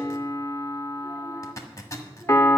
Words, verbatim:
(no speech)